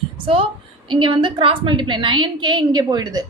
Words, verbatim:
So இங்கே வந்து cross multiply nine K இங்கே போயிடுது.